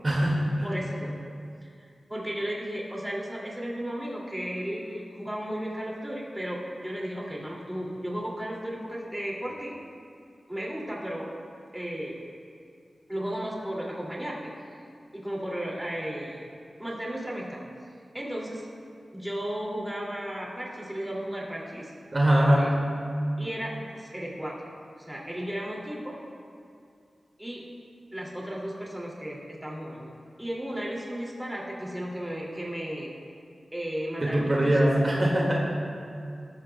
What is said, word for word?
por ese juego. Porque yo le dije, o sea, él no sabe- ese era el mismo amigo que él jugaba muy bien Call of Duty, pero yo le dije, ok, vamos, tú, yo juego Call of Duty porque, eh, por ti, me gusta, pero eh, lo juego más por acompañarte y como por eh, mantener nuestra amistad. Entonces, yo jugaba parchís y le digo, vamos a jugar parchís. Ajá. Eh, y era eh, de cuatro. O sea, él y yo éramos equipo y las otras dos personas que estaban jugando. Y en una él hizo un disparate que hicieron que me, que me eh, Que tú mandaron por perdieras. expulsión.